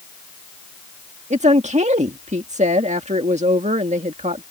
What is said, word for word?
"It's uncanny," Pete said after it was over and they had caught